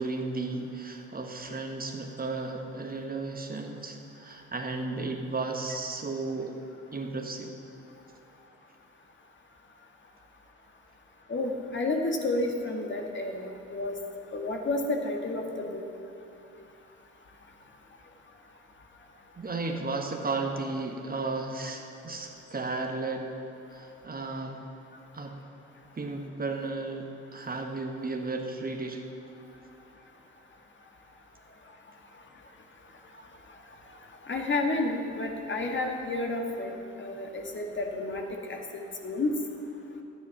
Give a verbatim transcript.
during the uh, French uh, Revolutions, and it was so impressive. Oh, I love the stories from that era. Was what was the title of the book? Uh, it was called the uh, S- Scarlet uh, uh, Pimpernel. Have you ever read it? I haven't, but I have heard of it. Uh, is it the dramatic as it sounds?